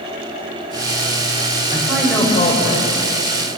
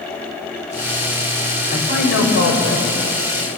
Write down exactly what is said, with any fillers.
final call.